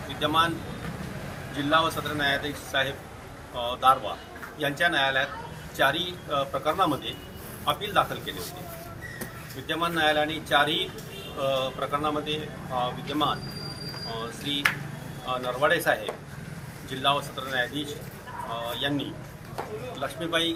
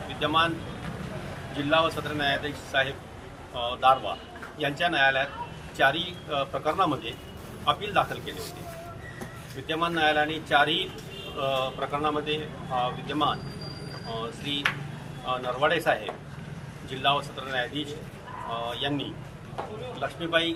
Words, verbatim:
विद्यमान जिल्हा व सत्र न्यायाधीश साहेब दारवा यांच्या न्यायालयात चारही प्रकरणामध्ये अपील दाखल केले होते। विद्यमान न्यायालयाने चारही प्रकरणामध्ये विद्यमान श्री नरवाडे साहेब जिल्हा व सत्र न्यायाधीश यांनी लक्ष्मीबाई